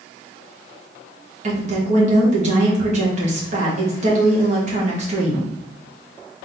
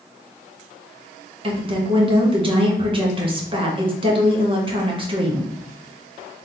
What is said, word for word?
At the deck window, the giant projector spat its deadly electronic stream.